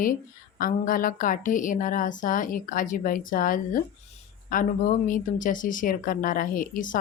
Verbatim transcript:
अंगाला काटे येणारा असा एक आजीबाईचा आज अनुभव मी तुमच्याशी शेअर करणार आहे.